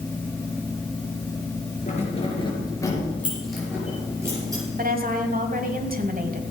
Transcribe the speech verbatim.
But as I am already intimidated